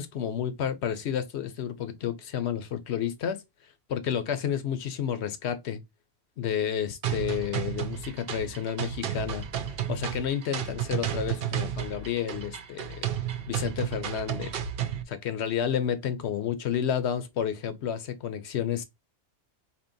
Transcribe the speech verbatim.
es como muy par- parecida a esto- este grupo que tengo que se llama Los Folcloristas, porque lo que hacen es muchísimo rescate de, este, de música tradicional mexicana. O sea, que no intentan ser otra vez como Juan Gabriel, este, Vicente Fernández. O sea, que en realidad le meten como mucho. Lila Downs, por ejemplo, hace conexiones